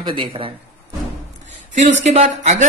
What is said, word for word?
पे देख रहा है। फिर उसके बाद अगर